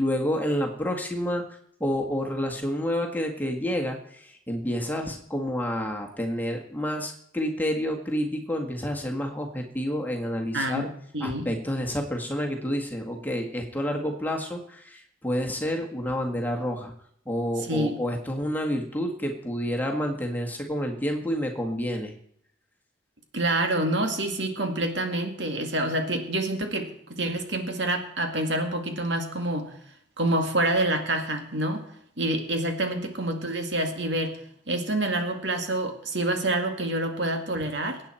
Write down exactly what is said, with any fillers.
luego en la próxima o, o relación nueva que, que llega, empiezas como a tener más criterio crítico, empiezas a ser más objetivo en Ah, analizar sí. aspectos de esa persona que tú dices, ok, esto a largo plazo puede ser una bandera roja o, o, o Sí, esto es una virtud que pudiera mantenerse con el tiempo y me conviene. claro, no, sí, sí, completamente. O sea, o sea, te- yo siento que tienes que empezar a, a pensar un poquito más como, como fuera de la caja, ¿no? Y de- exactamente como tú decías, y ver esto en el largo plazo, si va a ser algo que yo lo pueda tolerar